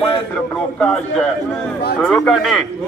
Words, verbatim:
moindre blocage tolokani